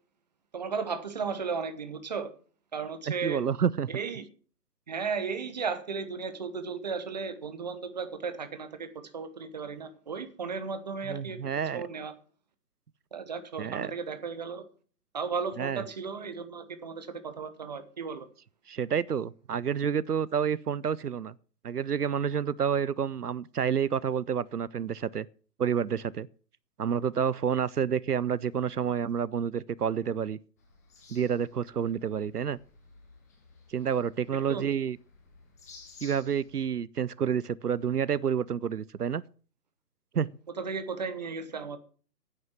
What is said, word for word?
তোমার কথা ভাবতেছিলাম আসলে অনেকদিন, বুঝছো? কারণ হচ্ছে কি বলো? এই, হ্যাঁ এই যে আজকের এই দুনিয়া চলতে চলতে আসলে বন্ধু বান্ধবরা কোথায় থাকে না থাকে খোঁজ খবর তো নিতে পারি না, ওই ফোনের মাধ্যমে আর কি একটু খোঁজ হ্যাঁ, খবর নেওয়া। তা যাক, সব সামনে হ্যাঁ, থেকে দেখা হয়ে গেল। তাও ভালো হ্যাঁ, ফোনটা ছিল, এই জন্য আর কি তোমাদের সাথে কথাবার্তা হয়, কি বলো? সেটাই তো। আগের যুগে তো তাও এই ফোনটাও ছিল না। আগের যুগে মানুষজন তো তাও এরকম আম- চাইলেই কথা বলতে পারতো না ফ্রেন্ডদের সাথে, পরিবারদের সাথে। আমরা তো তাও ফোন আছে দেখে আমরা যে কোনো সময় আমরা বন্ধুদেরকে কল দিতে পারি, দিয়ে তাদের খোঁজ খবর নিতে পারি, তাই না? চিন্তা করো সেটাই তো টেকনোলজি বন্ধু। কিভাবে কি চেঞ্জ করে দিচ্ছে, পুরো দুনিয়াটাই পরিবর্তন করে দিচ্ছে, তাই না? কোথা থেকে কোথায় নিয়ে গেছে আমার।